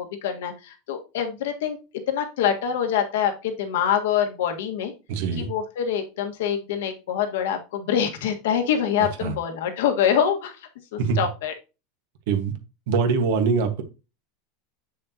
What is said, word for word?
वो भी करना है। तो एवरीथिंग इतना क्लटर हो जाता है आपके दिमाग और बॉडी में कि जी। वो फिर एकदम से एक दिन एक बहुत बड़ा आपको ब्रेक देता है कि भैया अब तुम अच्छा। बर्नआउट हो गए हो, सो स्टॉप इट। कि बॉडी वार्निंग आपको